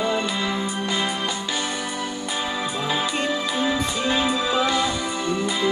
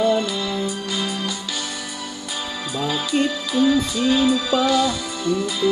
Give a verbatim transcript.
Bakit kung sino pa